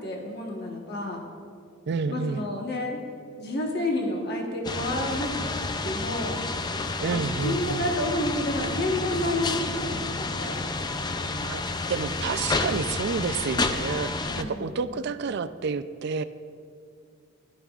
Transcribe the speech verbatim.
って思うのならば、ええまあ、そえのね、自社製品の相手に変わらなくても、ええみんなが思うけど、健康なもの。でも確かにそうですよね。なんかお得だからって言って